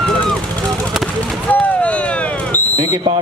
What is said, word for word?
इनके पास